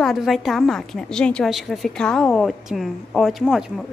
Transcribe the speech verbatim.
Do lado vai estar a máquina. Gente, eu acho que vai ficar ótimo, ótimo, ótimo.